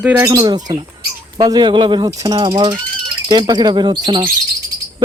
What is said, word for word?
তো এরা এখনো বের হচ্ছে না, বাজরিকাগুলো বের হচ্ছে না, আমার টেম পাখিটা বের হচ্ছে না।